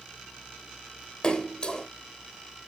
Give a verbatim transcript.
(no speech)